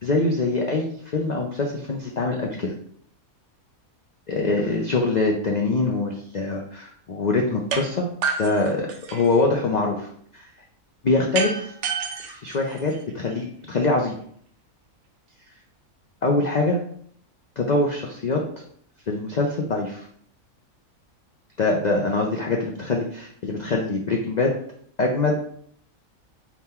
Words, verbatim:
زيه زي أي فيلم أو مسلسل فانتسي اتعمل قبل كده. آه، شغل التنانين وال... ورتم القصة ده هو واضح ومعروف. بيختلف في شوية حاجات بتخليه بتخليه عظيم. أول حاجة، تطور الشخصيات في المسلسل ضعيف. ده ده أنا قصدي الحاجات اللي بتخلي اللي بتخلي بريكنج باد أجمد